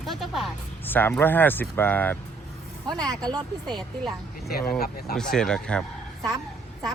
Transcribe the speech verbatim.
ก็จะบาทสามร้อยห้าสิบบาทเพราะหนากับรถพิเศษที่หลังพิเศษนะครับพิเศษแล้วครับสาม